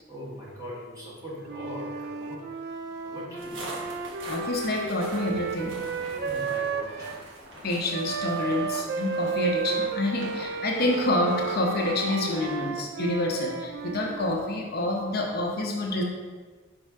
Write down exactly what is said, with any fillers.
Oh my god, you suffered a lot, you know. But Office life taught me everything: oh my god. patience, tolerance, and coffee addiction. I, I think co- coffee addiction is universal. universal. Without coffee, all the office would